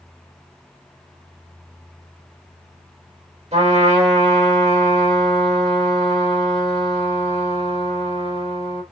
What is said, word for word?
(no speech)